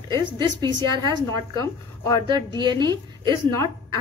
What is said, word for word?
is this P C R has not come or the D N A is not